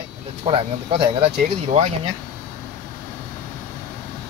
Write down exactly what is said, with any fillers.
Có thể có thể người ta chế cái gì đó anh em nhé.